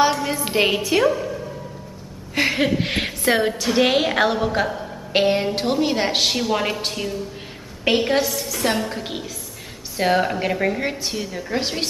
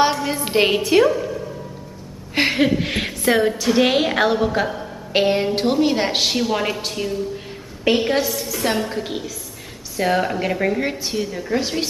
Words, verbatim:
Vlogmas day two. So today Ella woke up and told me that she wanted to bake us some cookies. So I'm gonna bring her to the grocery store.